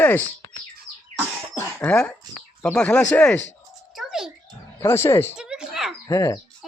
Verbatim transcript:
শেষ হ্যাঁ পাপা খেলা শেষ খেলা শেষ হ্যাঁ